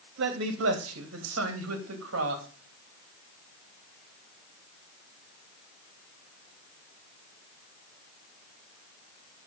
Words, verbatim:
Let me bless you and sign you with the cross.